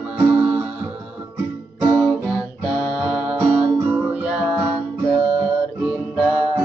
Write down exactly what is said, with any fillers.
dengan tanganmu yang terindah.